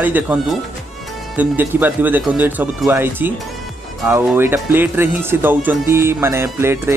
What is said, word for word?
देखंतु तुम देखि पाथिबे देखंतु ए सब थुआ हैची आ एटा प्लेट रे ही से दउचंती माने प्लेट रे